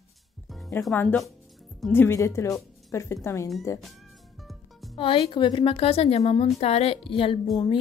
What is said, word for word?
Mi raccomando, dividetelo perfettamente. Poi come prima cosa andiamo a montare gli albumi